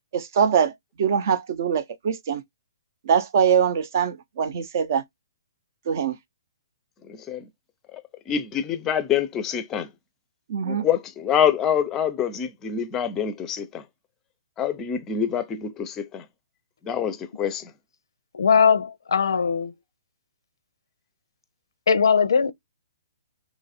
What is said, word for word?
stuff that you don't have to do like a Christian. That's why I understand when he said that to him. He said, uh, he delivered them to Satan. Mm-hmm. What? How, how, how does he deliver them to Satan? How do you deliver people to Satan? That was the question. Well, um, it well, it didn't.